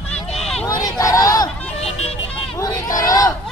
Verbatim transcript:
पूरी करो, पूरी करो।